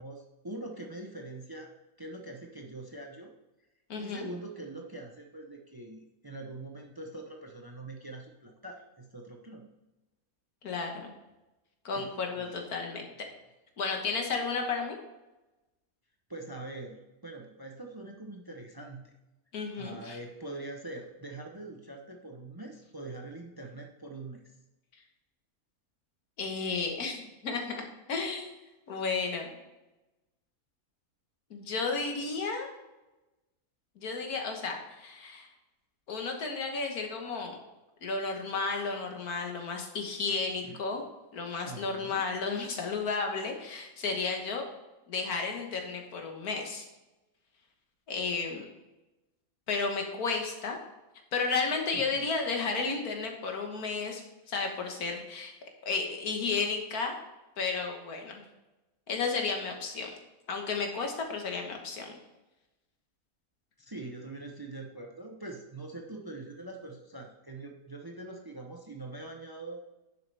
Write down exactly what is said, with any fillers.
Uno, ¿qué me diferencia? ¿Qué es lo que hace que yo sea yo? Y Ujú. segundo, ¿qué es lo que hace pues de que en algún momento esta otra persona no me quiera suplantar, este otro clon? Claro, concuerdo Entonces, totalmente. Bueno, ¿tienes alguna para mí? pues a ver, bueno, esta suena como interesante. Ujú. Ah, eh, podría ser dejar de ducharte por un mes o dejar el internet por un mes. Eh, bueno, yo diría, yo diría, o sea, uno tendría que decir como lo normal, lo normal, lo más higiénico, lo más Ajá. normal, lo más saludable, sería yo dejar el internet por un mes. Em, pero me cuesta. Pero realmente yo diría dejar el internet por un mes, ¿sabe? Por ser eh, higiénica, pero bueno, esa sería mi opción. Aunque me cuesta, pero sería mi opción. Sí, yo también estoy de acuerdo. Pues no sé tú, pero yo soy de las personas, o sea, en mi op- yo soy de los que, digamos, si no me he bañado